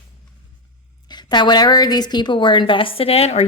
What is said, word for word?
that whatever these people were invested in or